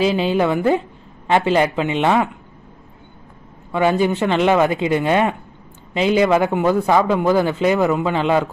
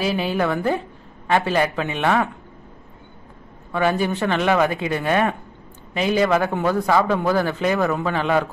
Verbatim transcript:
அதே நெய்யில் வந்து ஆப்பிள் ஆட் பண்ணிடலாம். ஒரு அஞ்சு நிமிஷம் நல்லா வதக்கிடுங்க. நெய்யிலே வதக்கும் போது சாப்பிடும்போது அந்த ஃப்ளேவர் ரொம்ப நல்லாயிருக்கும்.